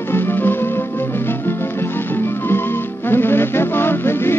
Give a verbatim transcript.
Until it kept on thinking.